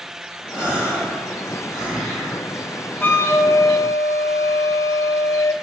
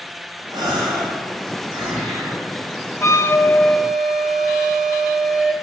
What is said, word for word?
(no speech)